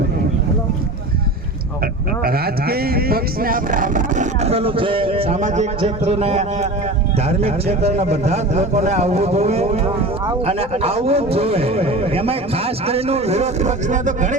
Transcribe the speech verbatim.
રાજકીય પક્ષને આપણે છે, સામાજિક ક્ષેત્રના ધાર્મિક ક્ષેત્રના બધા જ લોકોને આવવું જોઈએ અને આવવું જ જોઈએ. એમાં ખાસ કરીને વિરોધ પક્ષને તો ઘણી